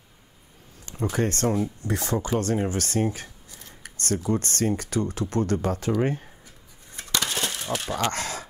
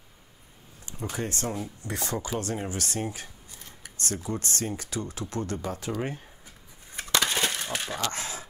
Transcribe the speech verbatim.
Okay, so before closing everything, it's a good thing to, to put the battery. Opa.